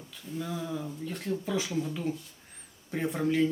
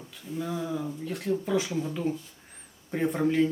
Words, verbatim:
Если в прошлом году при оформлении